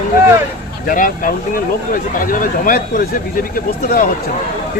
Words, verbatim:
যারা কাউন্টিংয়ের লোক রয়েছে তারা যেভাবে জমায়েত করেছে বিজেপিকে বসতে দেওয়া হচ্ছে না।